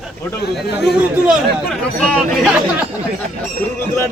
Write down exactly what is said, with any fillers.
photo